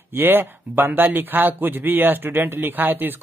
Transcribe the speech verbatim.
ये बंदा लिखा है कुछ भी, यह स्टूडेंट लिखा है तो इसको